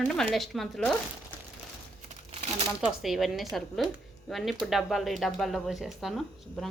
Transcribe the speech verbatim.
అంటే మళ్ళీ నెక్స్ట్ మంత్లో వన్ మంత్ వస్తాయి ఇవన్నీ సరుకులు. ఇవన్నీ ఇప్పుడు డబ్బాలు ఈ డబ్బాల్లో పోసేస్తాను శుభ్రంగా.